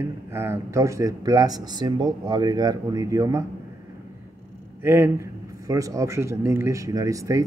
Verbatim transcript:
uh, touch the plus symbol o agregar un idioma. En first options in English, United States.